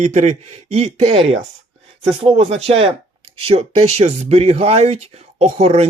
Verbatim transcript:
літери. І теріас. Це слово означає, що те, що зберігають, охороняють.